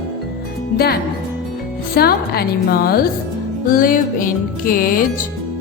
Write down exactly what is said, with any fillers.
Then, some animals live in cage